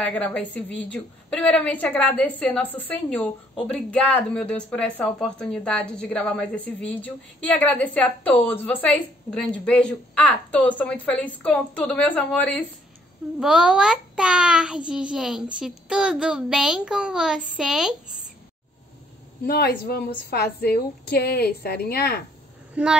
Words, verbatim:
para gravar esse vídeo. Primeiramente, agradecer nosso Senhor. Obrigado, meu Deus, por essa oportunidade de gravar mais esse vídeo. E agradecer a todos vocês. Um grande beijo a todos. Estou muito feliz com tudo, meus amores. Boa tarde, gente. Tudo bem com vocês? Nós vamos fazer o quê, Sarinha? Nós